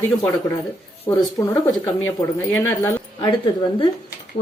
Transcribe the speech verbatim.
அதிகம் போடக்கூடாது, ஒரு ஸ்பூனோட கொஞ்சம் கம்மியா போடுங்க. ஏன்னா அடுத்தது வந்து